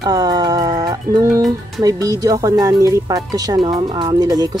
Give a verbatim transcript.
uh, nung may video ako na niripat ko siya, no, um, nilagay ko